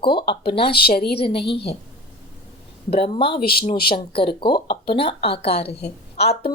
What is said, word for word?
को अपना शरीर नहीं है। ब्रह्मा विष्णु शंकर को अपना आकार है। आत्मा